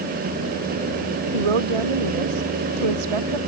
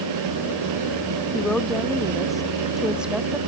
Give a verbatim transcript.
He wrote down the names to Inspector